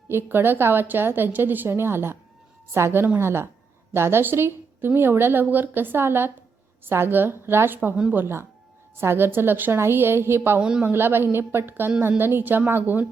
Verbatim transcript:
एक कडक आवाजच्या त्यांच्या दिशेने आला. सागर म्हणाला, दादाश्री, तुम्ही एवढ्या लवकर कसं आलात? सागर राज पाहून बोलला. सागरचं लक्ष नाही आहे हे पाहून मंगलाबाईने पटकन नंदिनीच्या मागून